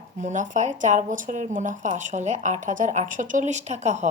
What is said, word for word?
মুনাফায় চার বছরের মুনাফা আসলে আট হাজার আটশো চল্লিশ টাকা হয়।